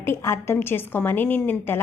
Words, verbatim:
అర్థం చేసుకోమని నిన్ను ఇంతలా